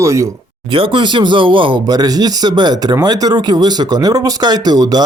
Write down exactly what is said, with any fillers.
Дякую всім за увагу, бережіть себе, тримайте руки високо, не пропускайте удар.